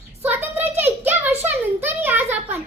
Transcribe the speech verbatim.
स्वातंत्र्याच्या इतक्या वर्षांनंतरही आज आपण